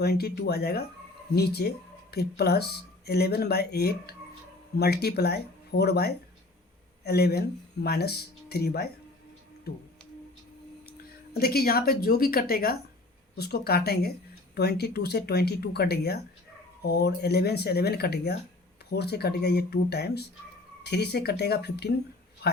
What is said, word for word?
Twenty two आ जाएगा नीचे, फिर plus eleven by eight multiply four by eleven minus three by two. देखिए यहाँ पे जो भी कटेगा उसको काटेंगे, ट्वेंटी टू से ट्वेंटी टू कट गया और एलेवन से एलेवन कट गया, फोर से कट गया ये टू टाइम्स, थ्री से कटेगा फिफ्टीन